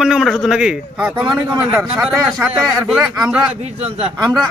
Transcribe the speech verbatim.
Commander শুধু নাকি? হ্যাঁ, কমান্ডিং কমান্ডার সাথে সাথে এরপরে আমরা আমরা